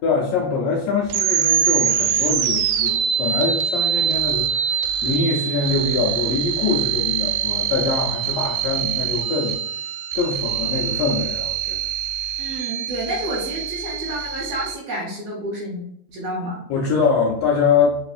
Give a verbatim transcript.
对啊，像本来湘西那边就很多有有，本来湘西那边那个灵异事件就比较多，灵异故事就比较多，再加上还是大山，那就更更符合那个氛围了，我觉得。嗯，对，但是我其实之前知道那个湘西赶尸的故事，你知道吗？我知道，大家